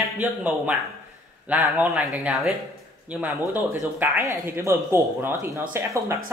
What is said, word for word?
biếc màu mảng là ngon lành cành đào hết. Nhưng mà mỗi tội cái giống cái này thì cái bờm cổ của nó thì nó sẽ không đặc sắc.